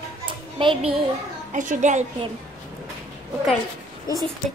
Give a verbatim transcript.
Maybe I should help him. Okay, this is the